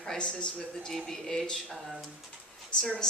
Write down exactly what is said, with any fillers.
crisis with the D B H um, service